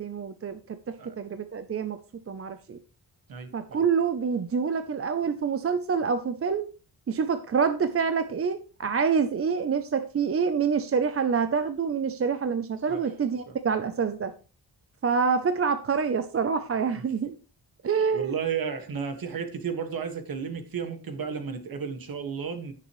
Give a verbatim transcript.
وت كانت بتحكي آه. تجربتها قد إيه هي مبسوطة وما أعرفش إيه. أيوه، آه. فكُلّه بيدّيه لك الأول في مسلسل أو في فيلم، يشوفك رَد فعلك إيه، عايز إيه، نِفْسك فيه إيه، مين الشريحة اللي هتاخده، مين الشريحة اللي مش هتاخده، صح، ويبتدي صح. ينتج على الأساس ده. ففكرة عبقرية الصراحة يعني. والله إحنا في حاجات كتير برضه عايز أكلّمِك فيها، ممكن بقى لمّا نتقابل إن شاء الله ن